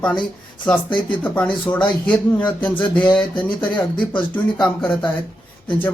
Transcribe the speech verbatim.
पाणी साचतंय तिथं पाणी सोडा हे त्यांचं ध्येय आहे. त्यांनी तरी अगदी पॉझिटिव्हली काम करत आहेत. त्यांच्या